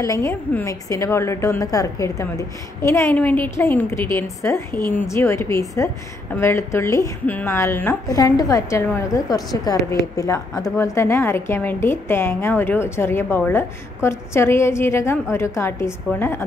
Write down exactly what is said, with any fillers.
അല്ലെങ്കിൽ മിക്സിൻ്റെ ബൗളിലിട്ട് ഒന്ന് കറക്കി എടുത്താൽ മതി. ഇനി അതിന് വേണ്ടിയിട്ടുള്ള ഇൻഗ്രീഡിയൻസ്: ഇഞ്ചി ഒരു പീസ്, വെളുത്തുള്ളി നാലെണ്ണം, രണ്ട് വറ്റൽമുളക്, കുറച്ച് കറിവേപ്പില, അതുപോലെ തന്നെ അരയ്ക്കാൻ വേണ്ടി തേങ്ങ ഒരു ചെറിയ ബൗള്, കുറച്ച് ചെറിയ ജീരകം ഒരു കാ ടീസ്പൂണ്,